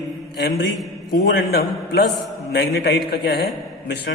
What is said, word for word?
emery core एंडम plus magnetite का क्या है मिश्रण